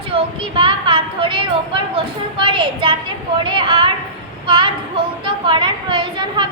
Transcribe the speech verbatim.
চৌকি বা পাথরের ওপর গোসল করে, যাতে পরে আর পা ধৌত করার প্রয়োজন হবে।